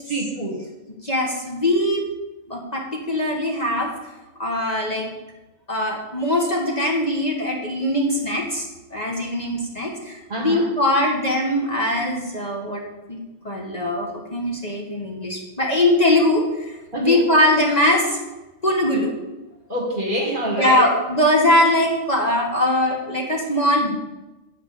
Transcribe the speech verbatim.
street food. Yes, we particularly have uh, like uh, most of the time we eat at evening snacks as evening snacks. We Uh-huh. call them as uh, what we call uh, how can you say it in English? But in Telugu, we Okay. call them as punugulu. Okay. All right. Yeah, those are like uh, uh, like a small